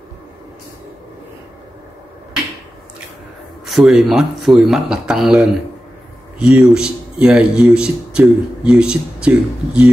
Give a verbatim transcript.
phơi mắt phơi mắt là tăng lên, yêu yêu xích chư yêu xích chư